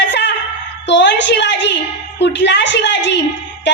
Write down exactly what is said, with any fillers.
कोण शिवाजी? कुठला शिवाजी?